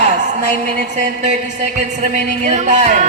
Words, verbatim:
Nine minutes and thirty seconds remaining in the time.